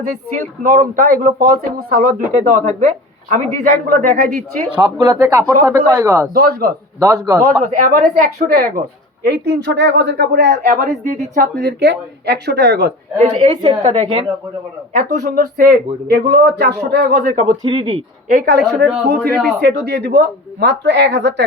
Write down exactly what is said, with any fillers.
যে সিল্ক নরমটা এগুলো ফলস এবং সালোয়ার দুইটাই দেওয়া থাকবে। আমি ডিজাইনগুলো দেখাই দিচ্ছি। সবগুলোতে কাপড় থাকবে কয় গজ? দশ গজ। দশ গজ দশ গজ এভারেজ একশো টাকা গজ। এই তিনশো টাকা গজের কাপড়ে এভারেজ দিয়ে দিচ্ছে আপনাদেরকে একশো টাকা গজ। এই যে এই সেটটা দেখেন এত সুন্দর সেট, এগুলো চারশো টাকা গজের কাপড় থ্রি ডি। এই কালেকশনের ফুল থ্রি পিস সেটও দিয়ে দিব মাত্র এক হাজার টাকা।